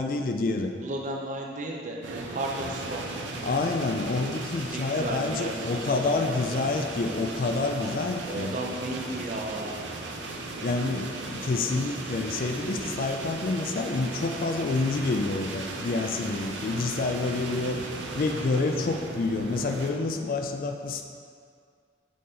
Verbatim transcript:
Değildi diğeri. Blood and Wine değil de Heart of Stone. Aynen, oradaki hikaye bence o kadar güzel ki, o kadar güzel ki. O da değil ya. Yani kesinlikle bir şey değil. İşte Cyberpunk'ta mesela çok fazla oyuncu geliyor orada. Diğer senelerinde. İdris Elba geliyor ve görev çok büyüyor. Mesela görev nasıl başladı haklısın.